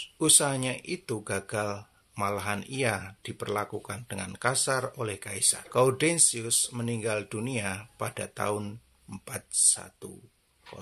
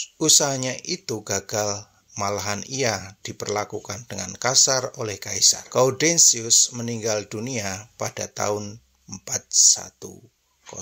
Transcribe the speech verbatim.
Usahanya itu gagal, malahan ia diperlakukan dengan kasar oleh kaisar. Gaudentius meninggal dunia pada tahun empat satu.